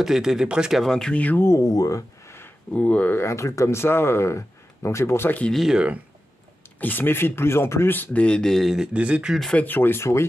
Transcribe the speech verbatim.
T'étais presque à vingt-huit jours ou, euh, ou euh, un truc comme ça. Euh, donc c'est pour ça qu'il dit, euh, il se méfie de plus en plus des, des, des études faites sur les souris